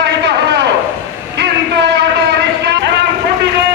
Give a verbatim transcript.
কিন্তু